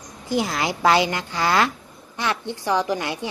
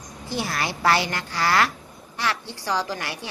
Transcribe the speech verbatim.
ที่หายไปนะคะภาพจิ๊กซอว์ตัวไหนที่